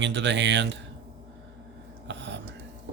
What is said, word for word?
into the hand. Um,